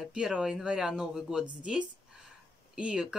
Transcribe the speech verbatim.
первого января Новый год здесь. И